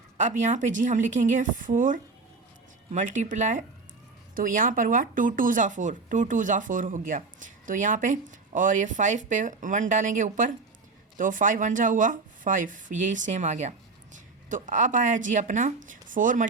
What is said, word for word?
अब यहाँ पे जी हम लिखेंगे फोर मल्टीप्लाई, तो यहाँ पर हुआ टू टू ज़ा फोर, टू टू ज़ा फोर हो गया। तो यहाँ पे और ये फाइव पे वन डालेंगे ऊपर, तो फाइव वन जा हुआ फाइव, यही सेम आ गया। तो अब आया जी अपना फोर